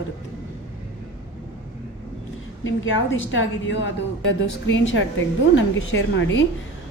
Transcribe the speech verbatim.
ಬರುತ್ತೆ. ನಿಮ್ಗೆ ಯಾವ್ದು ಇಷ್ಟ ಆಗಿದೆಯೋ ಅದು ಅದು ಸ್ಕ್ರೀನ್ ಶಾಟ್ ತೆಗೆದು ನಮಗೆ ಶೇರ್ ಮಾಡಿ.